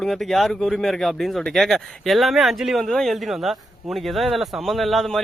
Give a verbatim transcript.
யாருக்கு உரிமை இருக்கு அப்படின்னு சொல்லிட்டு கேட்க எல்லாமே அஞ்சலி வந்து தான் எழுதினு வந்தா உனக்கு ஏதோ இதெல்லாம் சம்மந்தம் இல்லாத மாதிரி